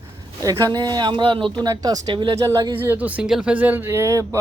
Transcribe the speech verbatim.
এখানে আমরা নতুন একটা স্টেবিলাইজার লাগিয়েছি, যেহেতু সিঙ্গেল ফেজের এ